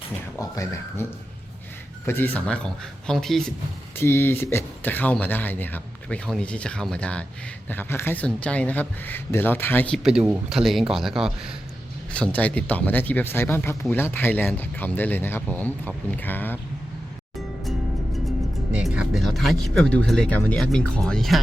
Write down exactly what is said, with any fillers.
เนี่ยครับออกไปแบบนี้เพื่อที่สามารถของห้องที่ที่สิบเอ็ดจะเข้ามาได้เนี่ยครับเป็นห้องนี้ที่จะเข้ามาได้นะครับถ้าใครสนใจนะครับเดี๋ยวเราท้ายคลิปไปดูทะเลกันก่อนแล้วก็สนใจติดต่อมาได้ที่เว็บไซต์บ้านพักพูวิลล่าไทยแลนด์ ดอท คอม ได้เลยนะครับผมขอบคุณครับเนี่ยครับเดี๋ยวเราท้ายคลิปไปดูทะเลกันวันนี้แอดมินขออนุญาต